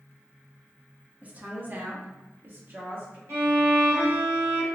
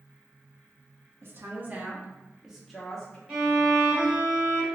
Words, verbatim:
His tongue is out, his jaws